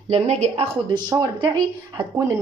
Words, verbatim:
لما اجي اخد الشاور بتاعي هتكون